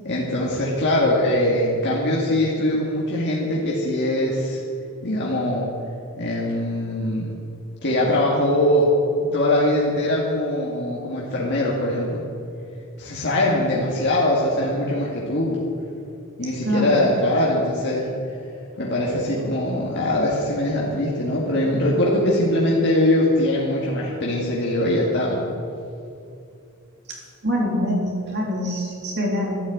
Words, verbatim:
Entonces, claro, eh, en cambio sí estudio con mucha gente que sí es, digamos, em, que ya trabajó toda la vida entera como, como enfermero, por ejemplo. Entonces saben demasiado, o sea, saben mucho más que tú. Y ni siquiera, Ah, claro, entonces me parece así como, ah, a veces sí me deja triste, ¿no? Pero yo recuerdo que simplemente ellos tienen mucho más experiencia que yo y ya está. bueno, ves, claro, es, es verdad.